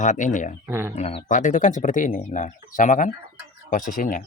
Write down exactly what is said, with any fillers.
Pahat ini ya. Hmm. Nah, pahat itu kan seperti ini. Nah, sama kan posisinya.